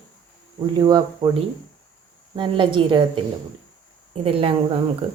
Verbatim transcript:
ഉലുവപ്പൊടി, നല്ല ജീരകത്തിൻ്റെ പൊടി, ഇതെല്ലാം കൂടെ നമുക്ക്